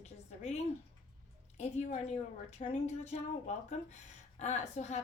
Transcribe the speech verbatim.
Which is the reading. If you are new or returning to the channel, welcome. Uh, so happy